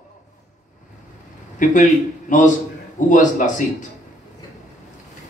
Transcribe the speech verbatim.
People knows who was Lasith.